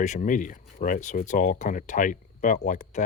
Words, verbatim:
media, right? So it's all kind of tight about like that.